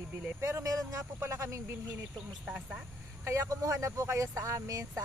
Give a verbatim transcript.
bibili. Pero meron nga po pala kaming binhi nitong mustasa. Kaya kumuha na po kayo sa amin sa